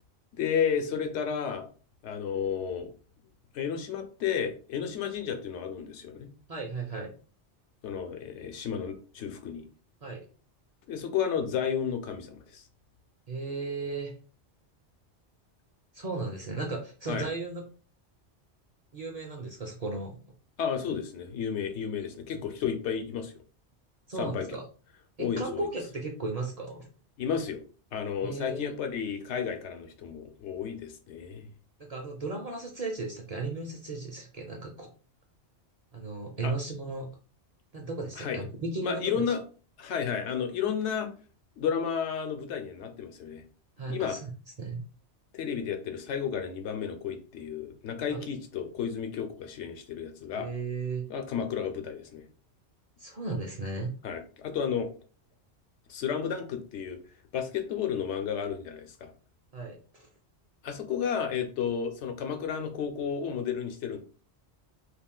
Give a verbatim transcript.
で、それから、あの、江ノ島って、江ノ島神社っていうのがあるんですよね。はいはいはい。その、えー島の中腹に。はい。で、そこはあの財運の神様です。ええ、そうなんですね。なんか、そのはい。座右が有名なんですか、そこの。ああ、そうですね。有名、有名ですね。結構人いっぱいいますよ。そうなん参拝客。ですか。え、多いです、観光客って多いです。結構いますか？いますよ。あの、最近やっぱええ、り海外からの人も多いですね。なんかあの、ドラマの撮影地でしたっけ？アニメの撮影地でしたっけ？なんかこう、あの、江ノあ、島の、な、どこでしたっけ？あのはい。まあ、踏切のとこでしいろんな、はいはい。あの、いろんなドラマの舞台にはなってますよね。た。はい。あ、そう今、なんですね。テレビでやってる最後からにばんめの恋っていう、中井あ、貴一と小泉今日子が主演してるやつが、ええ、あ鎌倉が舞台ですね。そうなんですね。はい。あとあの、スラムダンクっていうバスケットボールの漫画があるんじゃないですか。はい。あそこが、えっと、その鎌倉の高校をモデルにしてる。